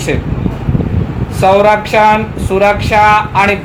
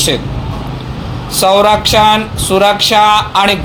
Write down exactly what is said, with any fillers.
संरक्षण, सुरक्षा आणि